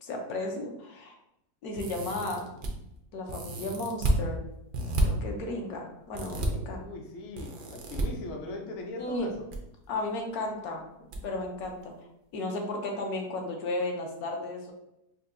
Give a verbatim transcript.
se aprecia y se llama la familia Monster, que es gringa, bueno, americana. Uy, sí, antiguísima, pero entretenida todo eso. A mí me encanta, pero me encanta. Y no sé por qué también cuando llueve en las tardes